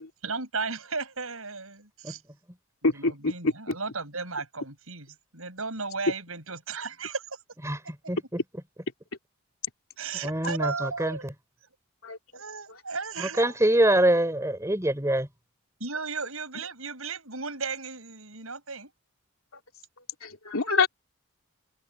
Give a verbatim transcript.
Long time. Been, a lot of them are confused. They don't know where even to start. Mm, that's McCarthy. McCarthy, you are an idiot guy. You you you believe you believe Mundeng, you know thing?